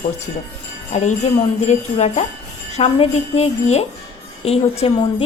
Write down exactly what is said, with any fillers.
করছিল। আর এই যে মন্দিরের চূড়াটা, সামনের দিক দিয়ে গিয়ে এই হচ্ছে মন্দির।